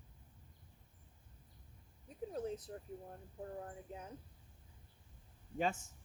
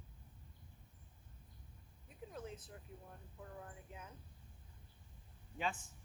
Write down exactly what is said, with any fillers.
You can release her if you want and put her on again. Yes.